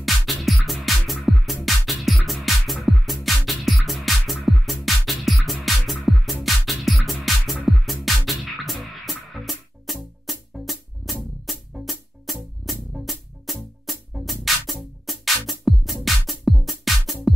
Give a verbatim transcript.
(no speech)